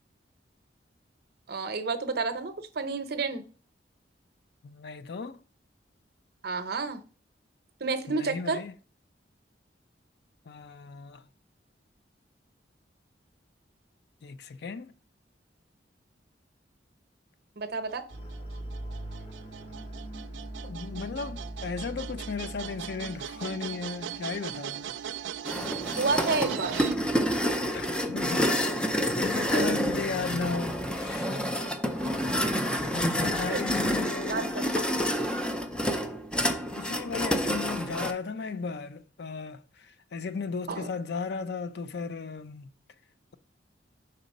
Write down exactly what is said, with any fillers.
अ, एक बार तो बता रहा था ना कुछ फनी इंसिडेंट। नहीं तो। हाँ हाँ, तुम ऐसे तुम्हें नहीं चेक कर। भाई। आ, एक सेकेंड। बता बता। मतलब ऐसा तो कुछ मेरे साथ इंसिडेंट हुआ नहीं है, क्या ही बताऊँ। हुआ था एक बार। यार मुझे याद ना हो। याद कर। कुछ नहीं भाई, ऐसे मतलब जा रहा था मैं एक बार, अ, ऐसे अपने दोस्त के साथ जा रहा था तो फिर